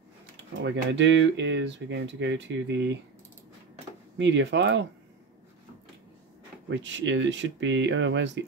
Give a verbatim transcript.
what we're going to do is we're going to go to the media file, which is, it should be, oh, where's the